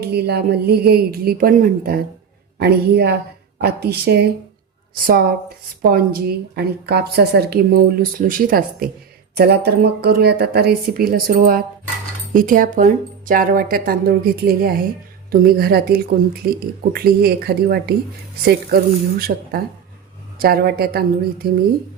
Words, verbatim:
इडलीला मल्लिगे इडली पण म्हणतात आणि ही अतिशय सॉफ्ट स्पॉन्जी आणि कापसासारखी मऊ लुसलुशीत असते. चला तर मग करूयात आता रेसिपीला सुरुवात. इथे आपण चार वाट्या तांदूळ घेतलेले आहे. तुम्ही घरातील कोणती कुठलीही एखादी वाटी सेट करून घेऊ शकता. चार वाट्या तांदूळ इथे मी